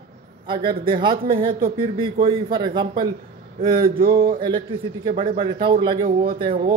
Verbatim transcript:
अगर देहात में है तो फिर भी कोई फॉर एग्जांपल जो इलेक्ट्रिसिटी के बड़े बड़े टावर लगे हुए होते हैं वो